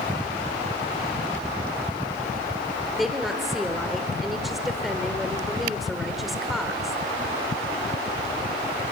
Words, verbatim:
They do not see alike, and each is defending what he believes a righteous cause.